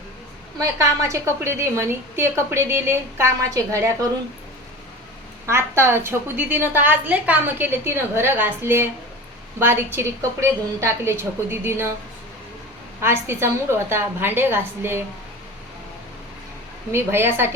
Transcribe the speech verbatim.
मग कामाचे कपडे दे म्हणे, ते कपडे दिले, कामाचे घड्या करून. आता छकू दिदीनं तर आज लय काम केले, तिनं घर घासले, बारीक चिरीक कपडे धुवून टाकले छकू दिदीनं. आज तिचा मूड होता, भांडे घासले. मी भैयासाठी